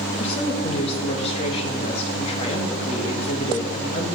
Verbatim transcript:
For some of the news, the registration must be triumphantly exhibited